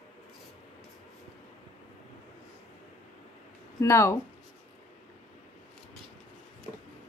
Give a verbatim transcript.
Now